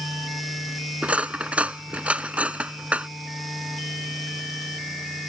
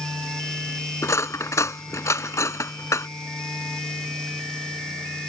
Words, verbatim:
(no speech)